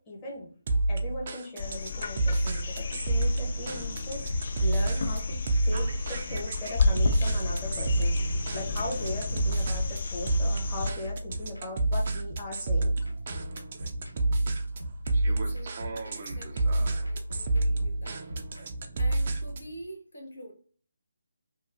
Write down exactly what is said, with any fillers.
Even everyone can share anything on social media, but the thing is that we need to learn how to take the things that are coming from another person, like how they are thinking about the post or how they are thinking about what we are saying. It was all in facade. And to be conclude,